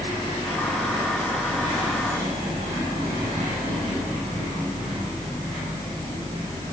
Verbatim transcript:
(no speech)